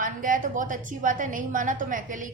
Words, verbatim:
मान गया तो बहुत अच्छी बात है, नहीं माना तो मैं अकेले